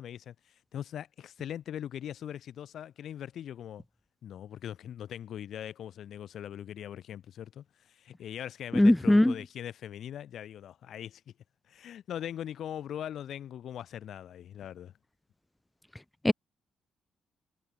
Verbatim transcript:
me dicen, tenemos una excelente peluquería súper exitosa, ¿quieres invertir? Yo como, no, porque no, no tengo idea de cómo se negocia la peluquería, por ejemplo, ¿cierto? Eh, y ahora es que me meten uh-huh. producto de higiene femenina, ya digo, no, ahí sí que no tengo ni cómo probar, no tengo cómo hacer nada ahí, la verdad.